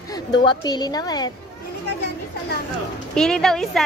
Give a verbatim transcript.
Dua, pili na, Met. Pili ka dyan, isa lang. Pili daw isa.